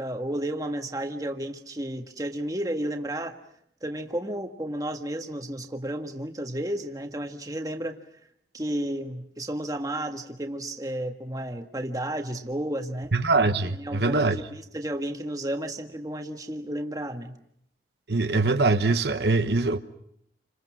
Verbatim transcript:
ou ler uma mensagem de alguém que te, que te admira e lembrar também como, como nós mesmos nos cobramos muitas vezes, né? Então a gente relembra que, que somos amados, que temos é, como é, qualidades boas, né? Verdade, é, um é verdade. ponto de vista de alguém que nos ama é sempre bom a gente lembrar, né? É verdade, isso é isso.